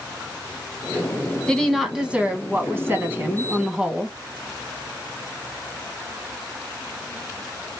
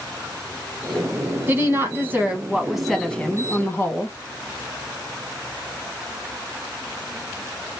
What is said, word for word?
Did he not deserve what was said of him, on the whole?